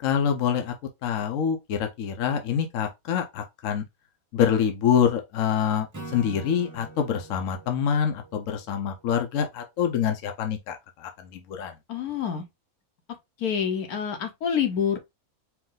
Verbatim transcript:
Kalau boleh aku tahu, kira-kira ini Kakak akan berlibur, eee, sendiri atau bersama teman atau bersama keluarga atau dengan siapa nih Kak, Kakak akan liburan? Oh, oke, eee, aku libur